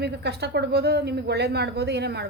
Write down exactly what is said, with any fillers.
ನಿಮಗೆ ಕಷ್ಟ ಕೊಡ್ಬೋದು, ನಿಮಗೆ ಒಳ್ಳೇದು ಮಾಡ್ಬೋದು, ಏನೇ ಮಾಡ್ಬೋದು.